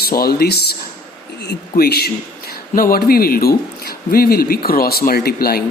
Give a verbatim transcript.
solve this equation. Now what we will do, we will be cross multiplying.